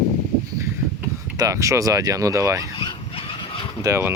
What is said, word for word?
Так, що ззаді? А ну давай. Де вона?